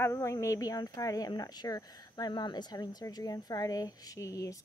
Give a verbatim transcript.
Probably maybe on Friday. I'm not sure. My mom is having surgery on Friday. She's